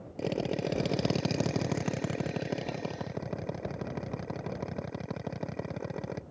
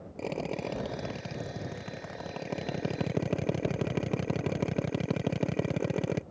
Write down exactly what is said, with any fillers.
(no speech)